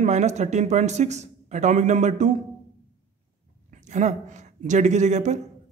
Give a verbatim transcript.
minus thirteen point six, atomic number two है ना, Z की जगह पर